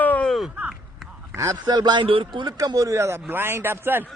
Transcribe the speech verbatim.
Afsal blind ഒരു കുലുക്കം പോലും ഇല്ലാതെ ബ്ലൈൻഡ് അഫ്സൽ.